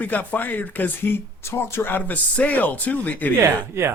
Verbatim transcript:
he got fired because he talked her out of a sale, too, the idiot. Yeah, yeah.